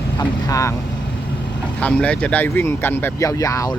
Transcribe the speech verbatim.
ทำทางทำแล้วจะได้วิ่งกันแบบยาวๆ